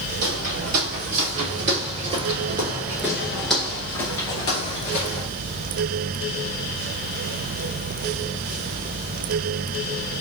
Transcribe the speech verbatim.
(no speech)